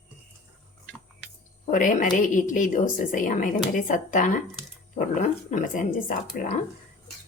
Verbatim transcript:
ஒரே மாதிரி இட்லி தோசை செய்யாமல் இதே மாதிரி சத்தான பொருளும் நம்ம செஞ்சு சாப்பிட்லாம்.